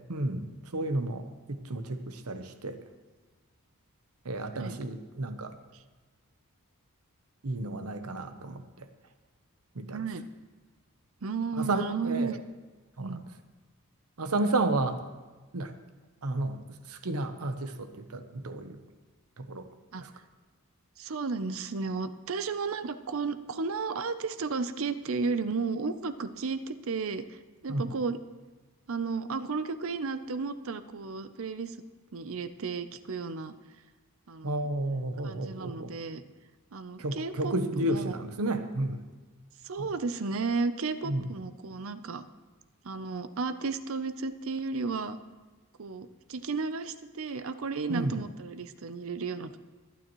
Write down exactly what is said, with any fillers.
うん、そういうのもいつもチェックしたりして、えー新しはい。いなんかいいのはないかなと思って見たりして。はい。うーん、なるほ朝、えどね。ーそうなんです。あさみさんは、な、あの、好きなアーティストって言ったらどういうところですか？あ、そうですね。私もなんかこ、このアーティストが好きっていうよりも音楽聴いてて、やっぱこうん。う、あの、あ、この曲いいなって思ったらこう、プレイリストに入れて聴くような、あおーの、ほうほう感じなのほうほで、あう。の、曲、曲 K-ポップ 重視なんですも、ね。うん。そうですね。K-ポップ もうん。こうなんか、あの、アーティスト別っていうよりは、こう、聞き流してて、あ、これいいうなと思ったらん。リストに入れるような